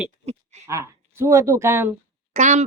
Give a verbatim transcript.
હા શું હતું કામ? કામ